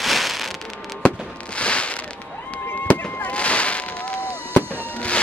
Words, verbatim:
(no speech)